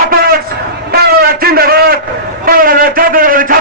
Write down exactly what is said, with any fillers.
জিন্দাবাদ, বাংলাদেশ জাতীয়তাবাদী